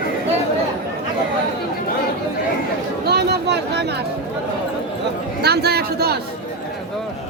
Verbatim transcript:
নয় মাস বয়স, নয় মাস। দাম চাই একশো দশ।